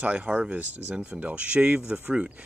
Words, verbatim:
multi-harvest Zinfandel. Shave the fruit.